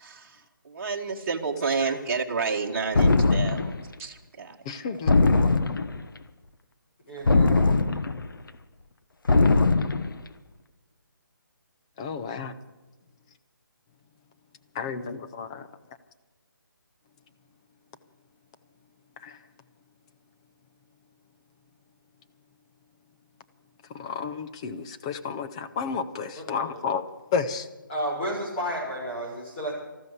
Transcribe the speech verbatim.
One simple plan, get it right, nine inch there. Get out of here. Oh, wow. I remember all that. Come on, Q's. Push one more time. One more push. One more push. Uh, where's the spy at right now? Is it still at...